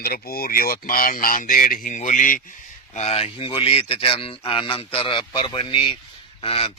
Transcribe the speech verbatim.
चंद्रपूर, यवतमाळ, नांदेड, हिंगोली हिंगोली त्याच्यानंतर परभणी,